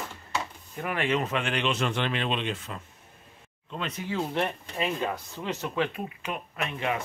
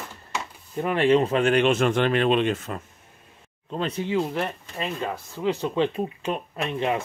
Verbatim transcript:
Che non è che uno fa delle cose e non sa nemmeno quello che fa. Come si chiude? È in gas, questo qua è tutto a ingasso.